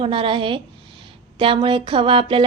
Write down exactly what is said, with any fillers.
होणार आहे, त्यामुळे खवा आपल्याला